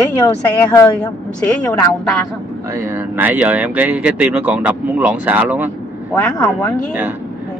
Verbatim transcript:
xỉa vô xe hơi không, xỉa vô đầu người ta không. À, nãy giờ em cái cái tim nó còn đập muốn loạn xạ luôn á. Quán không, quán giết. Dạ.